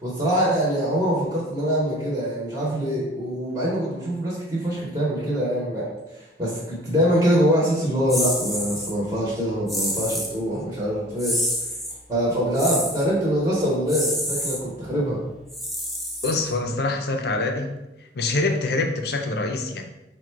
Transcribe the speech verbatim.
والصراحة يعني عمري ما فكرت إن أنا أعمل كده، يعني مش عارف ليه، ومع إني كنت بشوف ناس كتير فشخ بتعمل كده يعني. بس كنت دايما كده جوايا إحساس اللي هو لأ، ما أصل ما ينفعش تهرب، ما ينفعش تروح، مش عارف إيه. ف- فمش عارف أنت هربت من المدرسة ولا إيه؟ شكلك كنت خاربها. بص، هو انا الصراحه سالت على دي، مش هربت هربت بشكل رئيسي يعني.